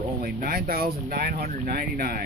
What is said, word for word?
for only nine thousand nine hundred ninety-nine dollars.